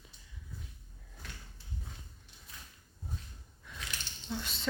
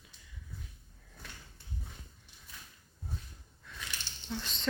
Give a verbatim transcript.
Все.